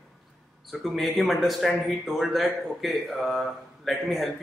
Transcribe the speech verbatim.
So to make him understand, he told that, okay, uh, let me help